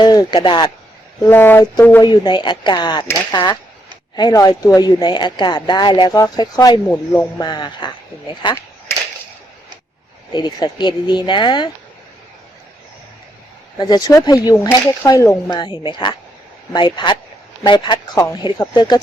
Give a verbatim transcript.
เออกระดาษลอยตัวอยู่ในอากาศนะคะให้ลอยตัวอยู่ในอากาศได้แล้วก็ค่อยๆหมุนลงมาค่ะเห็นไหมคะเด็กๆสังเกตดีๆนะมันจะช่วยพยุงให้ค่อยๆลงมาเห็นไหมคะใบพัดใบพัดของเฮลิคอปเตอร์ก็